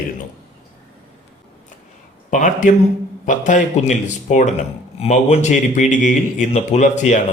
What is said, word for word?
പാട്യം പത്തായക്കുന്നിൽ സ്ഫോടനം. മൗവഞ്ചേരി പീടികയിൽ ഇന്ന് പുലർച്ചെയാണ്